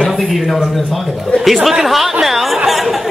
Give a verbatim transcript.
I don't think you even know what I'm going to talk about. He's looking hot now.